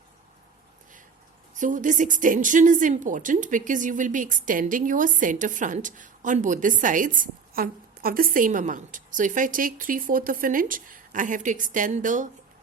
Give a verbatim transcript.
So this extension is important because you will be extending your center front on both the sides of, of the same amount. So if I take three fourths of an inch, I have to extend the